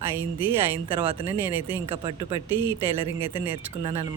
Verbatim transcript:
అయింది. అయిన తర్వాతనే నేనైతే ఇంకా పట్టుపట్టి టైలరింగ్ అయితే నేర్చుకున్నాను అనమాట.